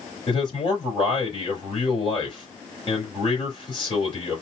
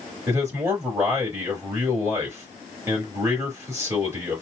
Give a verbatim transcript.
It has more variety of real life and greater facility of